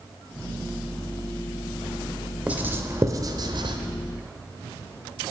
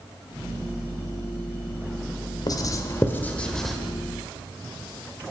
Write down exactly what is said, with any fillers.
(no speech)